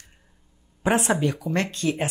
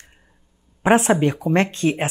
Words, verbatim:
Para saber como é que